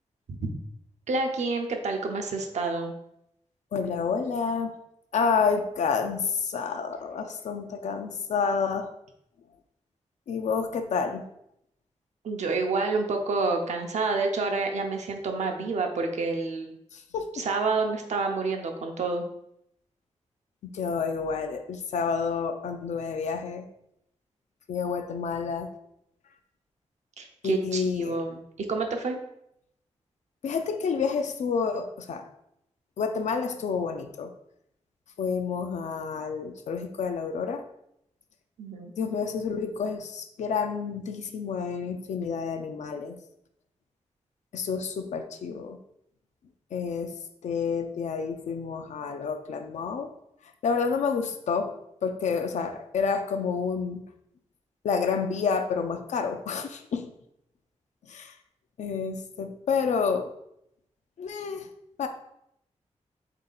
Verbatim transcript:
Hola Kim, ¿qué tal? ¿Cómo has estado? Hola, hola. Ay, cansada, bastante cansada. ¿Y vos qué tal? Yo igual un poco cansada, de hecho ahora ya me siento más viva porque el sábado me estaba muriendo con todo. Yo igual, el sábado anduve de viaje, fui a Guatemala Qué y chivo. ¿Y cómo te fue? fíjate que el viaje estuvo, o sea, Guatemala estuvo bonito. Fuimos al Zoológico de la Aurora. Ujú. Dios mío, ese zoológico es grandísimo, hay infinidad de animales. Estuvo súper chivo. Este, de ahí fuimos al Oakland Mall. La verdad no me gustó porque, o sea, era como un, la Gran Vía, pero más caro. Este, pero, eh, pa-